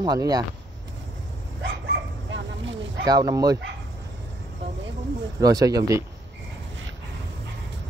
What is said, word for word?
Hình như nhà cao năm mươi. Cao năm mươi. Rồi xây dòng chị.